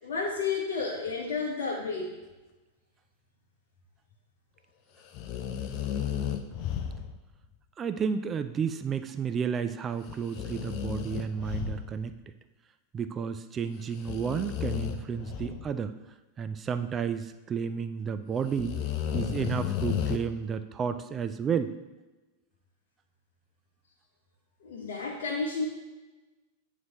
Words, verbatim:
Once it uh, enters the breath, I think uh, this makes me realize how closely the body and mind are connected because changing one can influence the other, and sometimes claiming the body is enough to claim the thoughts as well. that condition